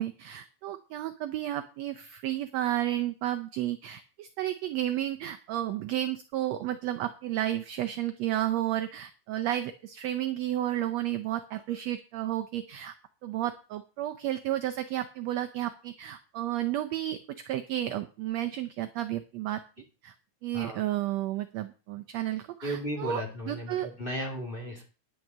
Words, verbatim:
में। तो क्या कभी आपने फ्री फायर एंड पबजी इस तरह की गेमिंग गेम्स को मतलब आपने लाइव सेशन किया हो और लाइव स्ट्रीमिंग की हो और लोगों ने बहुत अप्रिशिएट किया हो कि आप तो बहुत प्रो खेलते हो, जैसा कि आपने बोला कि आपने नोबी कुछ करके मेंशन किया था अभी अपनी बात में कि अ, हाँ, मतलब चैनल को, ये भी तो बोला था मैंने बिल्कुल मतलब नया हूँ मैं इस